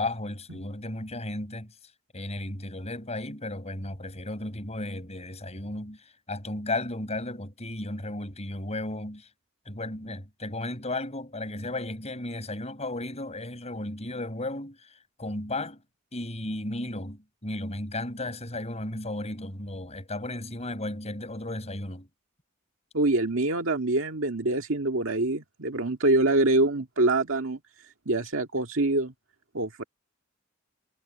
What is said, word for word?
bajo el sudor de mucha gente en el interior del país, pero pues no, prefiero otro tipo de, de desayuno. Hasta un caldo, un caldo de costilla, un revoltillo de huevo. Recuer- mira, te comento algo para que sepas, y es que mi desayuno favorito es el revoltillo de huevo con pan y Milo. Milo, me encanta ese desayuno, es mi favorito. Lo, está por encima de cualquier de- otro desayuno. Uy, el mío también vendría siendo por ahí. De pronto yo le agrego un plátano, ya sea cocido o